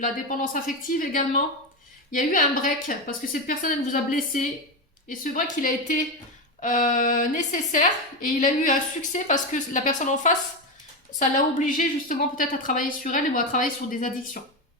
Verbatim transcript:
La dépendance affective également. Il y a eu un break parce que cette personne elle vous a blessé. Et ce break il a été euh, nécessaire et il a eu un succès parce que la personne en face, ça l'a obligé justement peut-être à travailler sur elle ou à travailler sur des addictions.